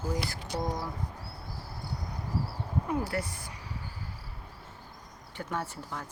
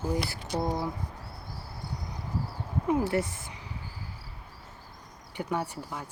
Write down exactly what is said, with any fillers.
близько ну, десь п'ятнадцять двадцять.